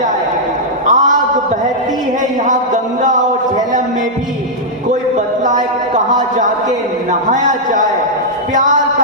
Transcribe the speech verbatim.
आग बहती है यहाँ गंगा और झेलम में भी, कोई बतलाए कहाँ जाके नहाया जाए। प्यार